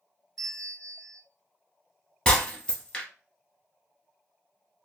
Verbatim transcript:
(no speech)